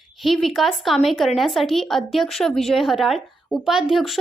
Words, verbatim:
ही विकास कामे करण्यासाठी अध्यक्ष विजय हराळ, उपाध्यक्ष